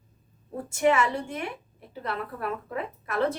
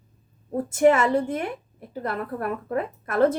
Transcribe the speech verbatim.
উচ্ছে আলু দিয়ে একটু গামাখো গামাখো করে কালো